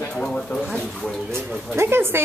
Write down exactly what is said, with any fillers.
I don't know what those things weigh. They, like, they can stay